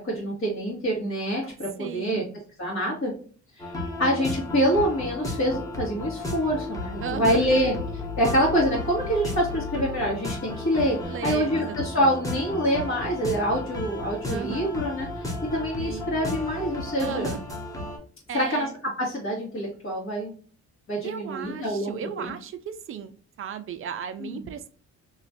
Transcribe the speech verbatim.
época de não ter nem internet para poder Sim. pesquisar nada, a gente pelo menos fez, fazia um esforço, né? A gente vai Aham. ler. É aquela coisa, né? Como que a gente faz para escrever melhor? A gente tem que ler. Aí Ler, hoje o pessoal exatamente. nem lê mais, é áudio, Aham. audiolivro, né? E também nem escreve mais, ou seja, Aham. será que a nossa É. capacidade intelectual vai, vai Eu diminuir ao acho, longo do eu tempo? acho que sim, sabe? A, a minha Hum. impressão